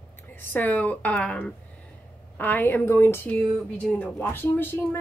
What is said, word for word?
So um, I am going to be doing the washing machine